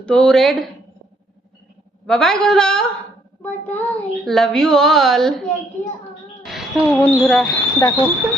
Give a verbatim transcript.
तो red bye bye করে দাও bye bye love you all. তো বন্ধুরা দেখো